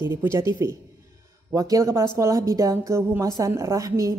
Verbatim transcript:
Didi Puja T V. Wakil Kepala Sekolah Bidang Kehumasan Rahmi